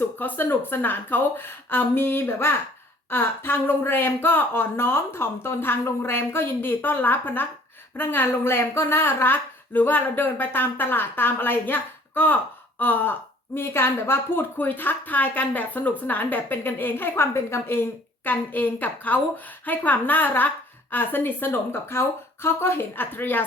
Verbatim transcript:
สุขเขาสนุกสนานเขามีแบบว่าทางโรงแรมก็อ่อนน้อมถ่อมตนทางโรงแรมก็ยินดีต้อนรับพนักพนักงานโรงแรมก็น่ารักหรือว่าเราเดินไปตามตลาดตามอะไรอย่างเงี้ยก็เอ่อมีการแบบว่าพูดคุยทักทายกันแบบสนุกสนานแบบเป็นกันเองให้ความเป็นกันเองกันเองกับเขาให้ความน่ารักสนิทสนมกับเขาเขาก็เห็นอัธยา